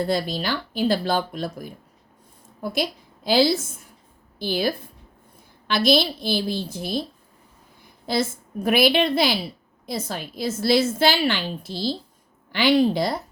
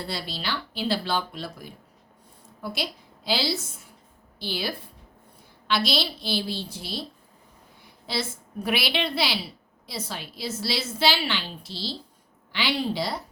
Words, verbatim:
அப்படின்னா இந்த பிளாக் உள்ள போயிடும். Okay, else if again A B G is greater than uh, sorry is less than ninety and